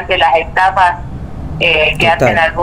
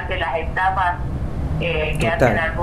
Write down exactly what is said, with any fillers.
de las estafas eh, que Total. hacen algunos